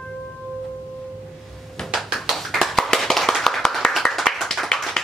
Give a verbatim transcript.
(no speech)